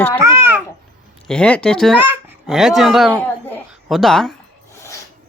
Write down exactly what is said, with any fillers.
ఏ taste ఏ తినరా వద్దా